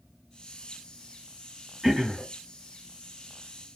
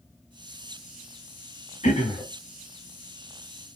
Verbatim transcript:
(no speech)